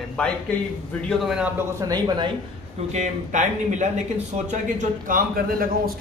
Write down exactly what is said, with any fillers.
bike की video तो मैंने आप लोगों से नहीं बनाई क्योंकि टाइम नहीं मिला, लेकिन सोचा कि जो काम करने लगा हूँ